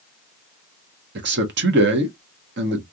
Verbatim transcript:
except today and the